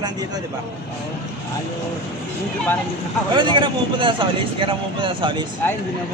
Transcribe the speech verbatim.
Nandito, di ba? Oo. Ayos. Hindi parang hindi na ako. Pero hindi ka na pupunta sa Solis? Hindi ka na pupunta sa Solis? Ay, hindi na